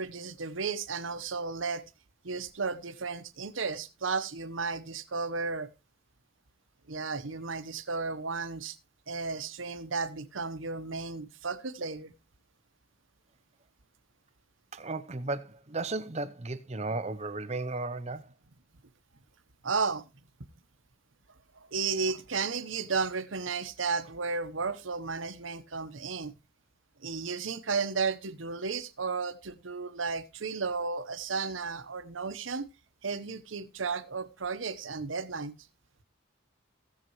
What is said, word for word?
reduce the risk and also let you explore different interests. Plus, you might discover, yeah, you might discover one uh, stream that become your main focus later. Okay, but doesn't that get, you know, overwhelming or not? Oh, it, it can if you don't recognize that where workflow management comes in. Using calendar to-do list or to-do like Trello, Asana, or Notion help you keep track of projects and deadlines.